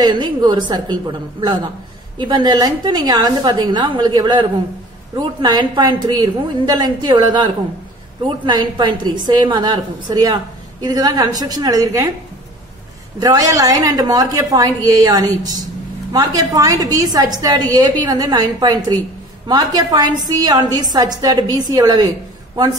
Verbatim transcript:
இருந்து இங்க ஒரு சர்க்கிள் போடணும். இவ்வளவுதான். இப்ப இந்த லெங்த் நீங்க அளந்து பாத்தீங்கன்னா உங்களுக்கு எவ்வளவு இருக்கும்? ரூட் நைன் பாயிண்ட் த்ரீ இருக்கும். இந்த லெங்த் எவ்வளவுதான் இருக்கும்? ரூட் நைன் பாயிண்ட் த்ரீ சேமா தான் இருக்கும். சரியா? இதுக்குதான் கன்ஸ்ட்ரக்ஷன் எழுதியிருக்கேன். Draw a line and mark a point A on it. Mark a point B such that A B வந்து nine point three. Mark a point C on this such that B C எவ்வளவு? one